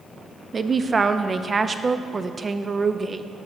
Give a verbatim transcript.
may be found in a cash book or the Kangaroo Gate.